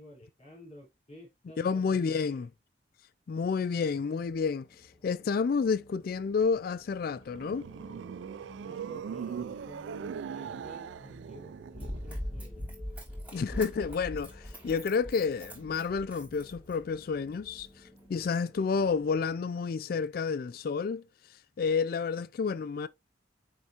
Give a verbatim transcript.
Alejandro, ¿qué Yo tal? muy bien, muy bien, muy bien. Estábamos discutiendo hace rato, ¿no? Sí, sobre quién tenía más sueño. Bueno, yo creo que Marvel rompió sus propios sueños. Quizás estuvo volando muy cerca del sol. Eh, la verdad es que, bueno,